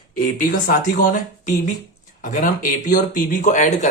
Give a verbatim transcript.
AP का साथी कौन है? पीबी। अगर हम एपी और पीबी को ऐड